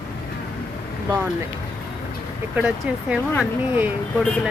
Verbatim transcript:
బాగున్నాయి. ఇక్కడ వచ్చేసేమో అన్ని గొడుగులు